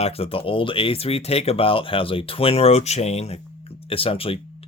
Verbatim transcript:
fact that the old A three Takeabout has a twin row chain, essentially